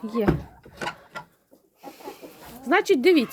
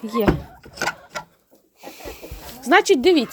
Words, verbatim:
Є. Значить, дивіться.